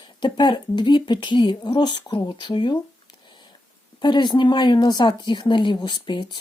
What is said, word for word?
Тепер дві петлі розкручую, перезнімаю назад їх на ліву спицю.